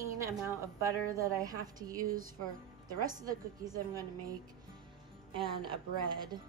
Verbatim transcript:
amount of butter that I have to use for the rest of the cookies I'm going to make, and a bread.